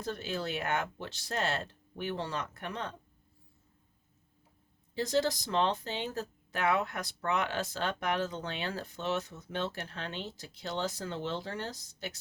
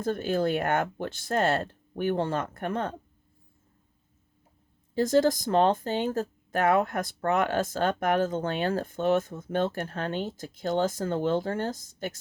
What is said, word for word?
of Eliab, which said, We will not come up. Is it a small thing that thou hast brought us up out of the land that floweth with milk and honey, to kill us in the wilderness?